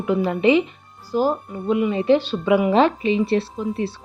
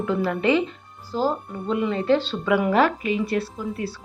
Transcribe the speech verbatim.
ఉంటుందండి. సో నువ్వులను అయితే శుభ్రంగా క్లీన్ చేసుకొని తీసుకో